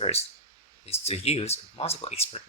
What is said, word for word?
First is to use multiple exp